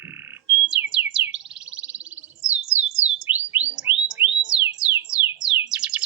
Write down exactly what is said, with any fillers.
(no speech)